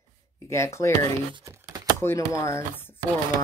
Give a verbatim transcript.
You got clarity. Queen of Wands, Four of Wands.